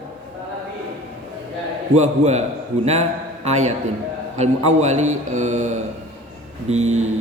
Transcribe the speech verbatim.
Wa huwa huna ayatin al muawwali uh, di